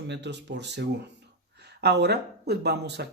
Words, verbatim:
metros por segundo. Ahora pues vamos a